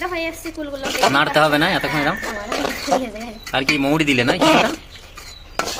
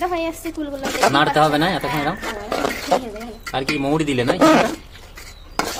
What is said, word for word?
নাড়তে হবে না এতক্ষণ এরকম আর কি মৌরি দিলে না